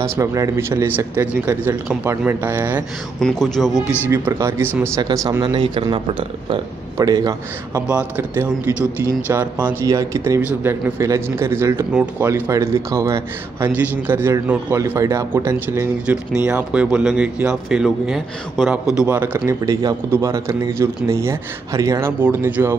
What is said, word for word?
Class में अपना admission ले सकते हैं। जिनका रिजल्ट कंपार्टमेंट आया है उनको जो है वो किसी भी प्रकार की समस्या का सामना नहीं करना पड़ेगा। अब बात करते हैं उनकी जो तीन चार पाँच या कितने भी सब्जेक्ट में फेल है जिनका रिजल्ट नोट क्वालिफाइड लिखा हुआ है। हाँ जी, जिनका रिजल्ट नोट क्वालिफाइड है आपको टेंशन लेने की ज़रूरत नहीं है। आपको ये बोलेंगे कि आप फेल हो गए हैं और आपको दोबारा करनी पड़ेगी, आपको दोबारा करने की ज़रूरत नहीं है। हरियाणा बोर्ड ने जो है